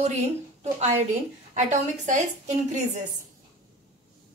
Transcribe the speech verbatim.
chlorine to iodine, atomic size increases.